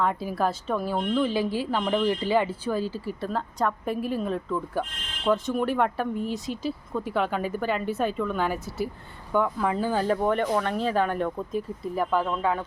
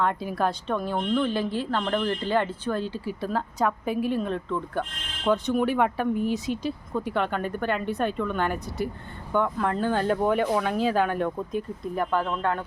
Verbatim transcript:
ആട്ടിൻ കാഷ്ടോ അങ്ങനെ ഒന്നുമില്ലെങ്കിൽ നമ്മുടെ വീട്ടിൽ അടിച്ചു വാരിയിട്ട് കിട്ടുന്ന ചപ്പെങ്കിലും നിങ്ങൾ ഇട്ട് കൊടുക്കുക. കുറച്ചും കൂടി വട്ടം വീശിയിട്ട് കൊത്തി കളക്കണ്ട. ഇതിപ്പോൾ രണ്ട് ദിവസമായിട്ടുള്ളൂ നനച്ചിട്ട്. അപ്പോൾ മണ്ണ് നല്ലപോലെ ഉണങ്ങിയതാണല്ലോ, കൊത്തിയെ കിട്ടില്ല. അപ്പോൾ അതുകൊണ്ടാണ്